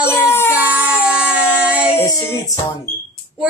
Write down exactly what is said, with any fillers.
Guys. It should be twenty. We're